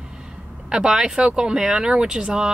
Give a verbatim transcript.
a bifocal manner, which is odd.